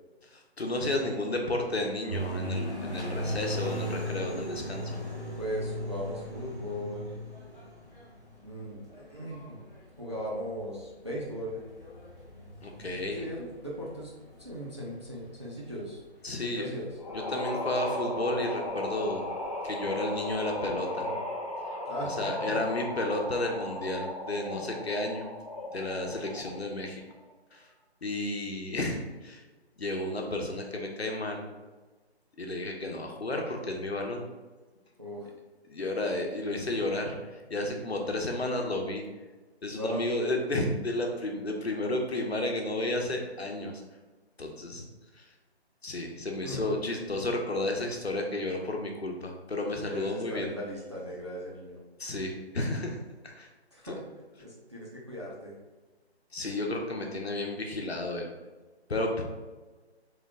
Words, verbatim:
¿Tú no hacías ningún deporte de niño en el, en el receso, en el recreo, en el descanso? Pues jugábamos fútbol, mm, jugábamos béisbol. Ok. Sí, deportes sen- sen- sen- sencillos. ¿Qué Sí, hacías? yo también jugaba fútbol y recuerdo que yo era el niño de la pelota. O Ah, sea, era mi pelota del mundial de no sé qué año, de la selección de México. Y llegó una persona que me cae mal y le dije que no va a jugar porque es mi balón. uf, Y, ahora, y lo hice llorar. Y hace como tres semanas lo vi. Es un no, amigo de, de, de la prim- de primero de primaria que no veía hace años. Entonces, sí, se me hizo chistoso recordar esa historia que lloró por mi culpa. Pero me saludó deberías muy estar en la bien. lista negra de ese niño. Sí, Es- tienes que cuidarte. sí, yo creo que me tiene bien vigilado él. Pero